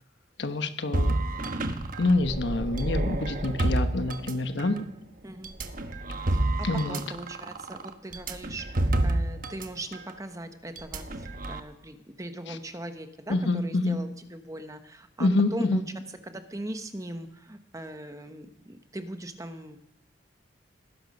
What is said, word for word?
Потому что, ну, не знаю, мне будет неприятно, например, да? Мгм. А потом, Вот. получается, вот ты говоришь, э, ты можешь не показать этого э, при, при другом человеке, да, Мгм, который сделал мгм. тебе больно, а Мгм, потом, мгм. получается, когда ты не с ним, э, ты будешь там